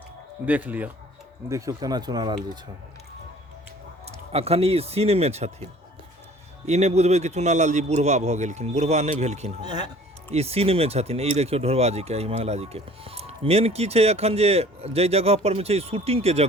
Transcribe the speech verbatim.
देख लिअ, देखियौ केना चुनालाल जी छ। अखन ई सीन में छथिन, ई नहीं बुझबै कि चुनालाल जी बुढ़वा भऽ गेलखिन, बुढ़वा नहीं भेलखिन हँ, ई सीन में छथिन। ई देखियौ ढोरबा जी के, ई मंगला जी के। मेन की छै अखन जे जै जगह पर में छै शूटिंग के जगह